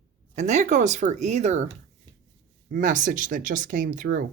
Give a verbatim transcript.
And that goes for either message that just came through.